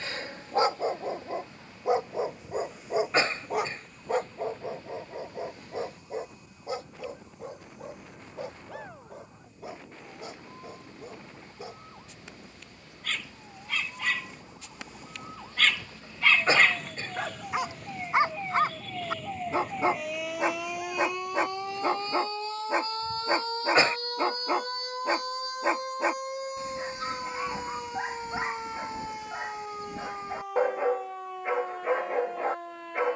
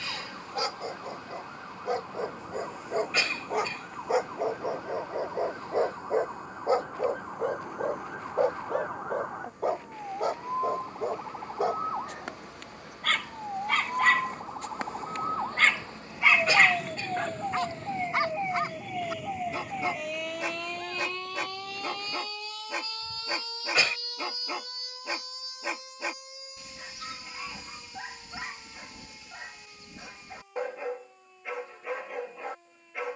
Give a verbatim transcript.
(no speech)